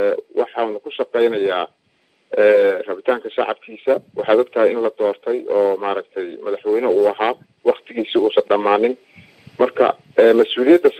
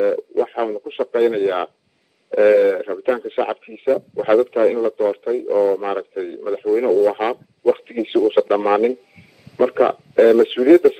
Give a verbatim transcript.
waxaan ku shaqeynayaa rabitaanka shacabkiisa waxaad ogtahay in la doortay oo maaragtay madaxweyne uu ahaa waqtigiisa uusan dhamaanin marka mas-uuliyadda